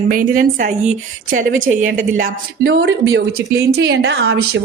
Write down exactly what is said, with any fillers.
Maintenance ആയി ചെലവ് ചെയ്യേണ്ടതില്ല. ലോറി ഉപയോഗിച്ച് ക്ലീൻ ചെയ്യേണ്ട ആവശ്യവും